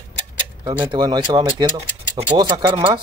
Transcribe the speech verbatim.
Realmente, bueno, ahí se va metiendo. Lo puedo sacar más